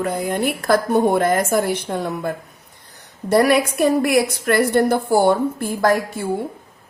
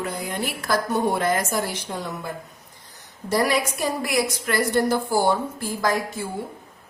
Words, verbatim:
रहा है यानी खत्म हो रहा है ऐसा rational number. Then x can be expressed in the form p by q